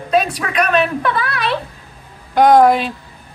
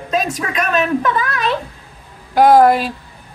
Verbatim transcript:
Thanks for coming. Bye-bye. Bye.